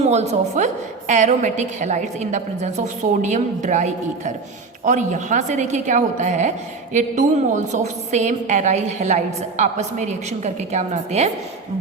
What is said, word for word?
moles of aromatic halides in the presence of sodium dry ether। और यहाँ से देखिए क्या होता है, ये two moles of same aryl halides आपस में रिएक्शन करके क्या बनाते हैं,